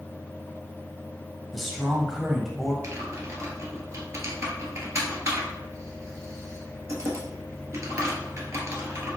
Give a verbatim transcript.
The strong current or...